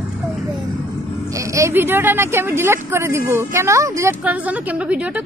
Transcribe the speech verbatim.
এই ভিডিওটা নাকি আমি ডিলিট করে দিব। কেন ডিলিট করার জন্য? ক্যামেরা ভিডিওটা